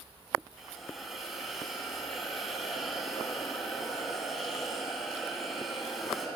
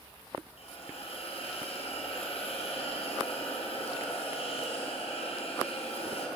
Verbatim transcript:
(no speech)